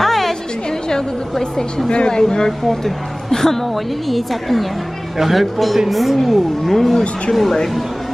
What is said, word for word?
Ah, é, a gente tem o jogo do PlayStation do É, do Harry Potter. Amor, olha ali, Zapinha. É o Harry Potter no, no estilo Lego.